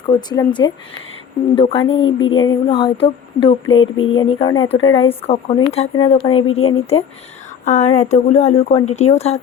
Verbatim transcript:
করছিলাম যে দোকানে এই বিরিয়ানিগুলো হয়তো দু প্লেট বিরিয়ানি, কারণ এতটা রাইস কখনোই থাকে না দোকানের বিরিয়ানিতে, আর এতগুলো আলুর কোয়ান্টিটিও থাকে